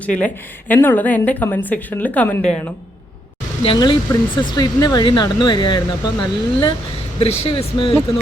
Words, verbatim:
ചെയ്യില്ലേ എന്നുള്ളത് എൻ്റെ കമൻറ്റ് സെക്ഷനിൽ കമൻറ്റ് ചെയ്യണം. ഞങ്ങൾ ഈ പ്രിൻസസ് സ്ട്രീറ്റിൻ്റെ വഴി നടന്നു വരികയായിരുന്നു. അപ്പോൾ നല്ല ദൃശ്യവിസ്മയം